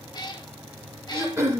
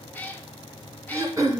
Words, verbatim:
(no speech)